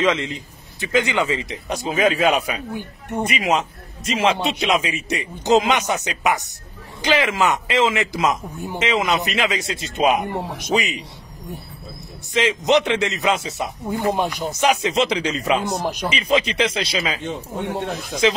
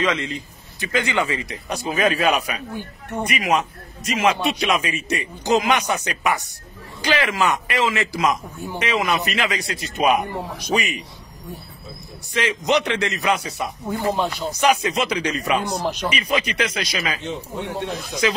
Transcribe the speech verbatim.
Alélie, tu peux dire la vérité, parce qu'on va arriver à la fin. Oui, dis-moi, dis-moi toute la vérité. Oui, comment ça se passe? Clairement et honnêtement. Oui, et on en finit avec cette histoire. Oui. oui. C'est votre délivrance, c'est ça. Oui, mon major. Ça, c'est votre délivrance. Oui, mon major. Il faut quitter ce chemin. Oui, mon major.